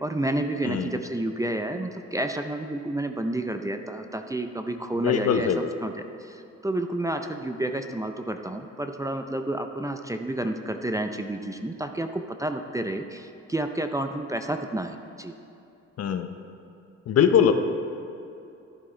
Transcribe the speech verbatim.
और मैंने भी कहा ना कि हुँ। जब से यूपीआई आया है मतलब कैश रखना तो बिल्कुल मैंने बंद ही कर दिया है ता ताकि कभी खो ना जाए बिल्कुल या ऐसा सही। कुछ ना हो जाए। तो बिल्कुल मैं आजकल यूपीआई का इस्तेमाल तो करता हूँ, पर थोड़ा मतलब आपको ना चेक भी करन करते रहना चाहिए बीच-बीच में ताकि आपको पता लगते रहे कि आपके अकाउंट में पैसा कितना है। जी। हुँ। बिल्कुल।